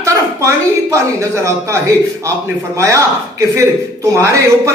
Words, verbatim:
तरफ पानी ही पानी नजर आता है। आपने फरमाया कि फिर तुम्हारे ऊपर